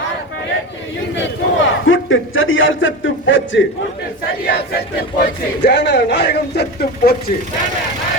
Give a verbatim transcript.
கூட்டு சதியால் செத்து போச்சு, ஜனநாயகம் செத்து போச்சு.